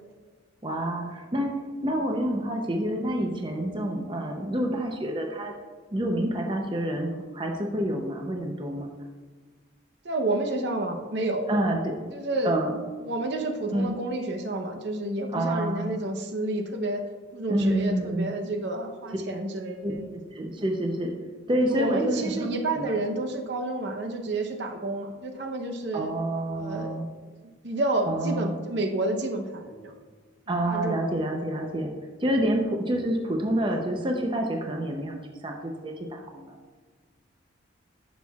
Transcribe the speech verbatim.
哇，那那我也很好奇，就是那以前这种呃入大学的，他入名牌大学的人还是会有吗？会很多吗？在我们学校嘛，没有，嗯，对，就是嗯我们就是普通的公立嗯，学校嘛，就是也不像人家那种啊，私立，特别注重学业，特别这个花钱之类的。是是是是，对，就我所以我就们其实一很好奇嘛。半的人都是高中完了就直接去打工了，就他们就是呃哦比较基本，就哦美国的基本盘的那种，大啊，了众。解了解了解，就是连普就是普通的就是社区大学可能也没有去上，就直接去打工了。